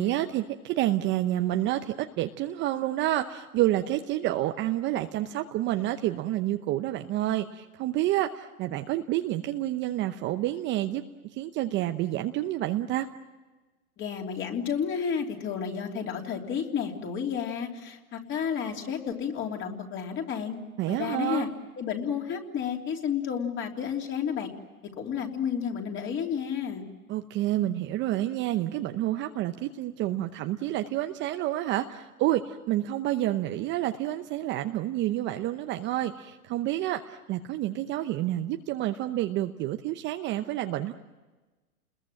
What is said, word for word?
Thì á, thì cái cái đàn gà nhà mình á, thì ít đẻ trứng hơn luôn đó, dù là cái chế độ ăn với lại chăm sóc của mình á, thì vẫn là như cũ đó bạn ơi. Không biết á, là bạn có biết những cái nguyên nhân nào phổ biến nè, giúp khiến cho gà bị giảm trứng như vậy hông ta? Gà mà giảm trứng á ha, thì thường là do thay đổi thời tiết nè, tuổi gà hoặc á là stress từ tiếng ồn và động vật lạ đó bạn. Vậy Ngoài á ra đó ha, hả? thì bệnh hô hấp nè, ký sinh trùng và thiếu ánh sáng đó bạn, thì cũng là cái nguyên nhân bạn nên để ý á nha. OK, mình hiểu rồi á nha, những cái bệnh hô hấp hoặc là ký sinh trùng hoặc thậm chí là thiếu ánh sáng luôn á hả? Ôi, mình không bao giờ nghĩ á là thiếu ánh sáng lại ảnh hưởng nhiều như vậy luôn đó bạn ơi. Không biết á, là có những cái dấu hiệu nào giúp cho mình phân biệt được giữa thiếu sáng nè với lại bệnh